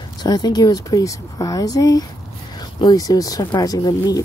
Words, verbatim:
So I think it was pretty surprising. At least it was surprising to me